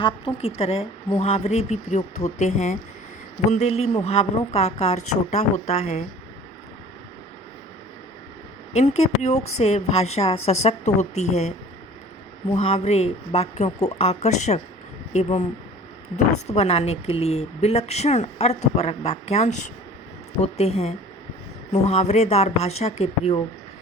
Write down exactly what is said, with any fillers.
कहावतों की तरह मुहावरे भी प्रयुक्त होते हैं। बुंदेली मुहावरों का आकार छोटा होता है। इनके प्रयोग से भाषा सशक्त होती है। मुहावरे वाक्यों को आकर्षक एवं दुरुस्त बनाने के लिए विलक्षण अर्थपरक वाक्यांश होते हैं। मुहावरेदार भाषा के प्रयोग